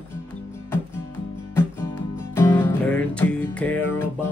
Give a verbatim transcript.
Learn to care about